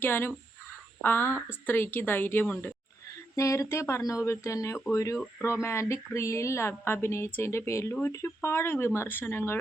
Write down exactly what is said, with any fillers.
ക്കാനും ആ സ്ത്രീക്ക് ധൈര്യമുണ്ട്. നേരത്തെ പറഞ്ഞതുപോലെ തന്നെ ഒരു റൊമാൻറ്റിക് റീലിൽ അഭിനയിച്ചതിൻ്റെ പേരിൽ ഒരുപാട് വിമർശനങ്ങൾ